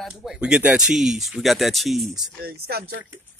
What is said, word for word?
We get that cheese. We got that cheese. Yeah, you just gotta jerk it.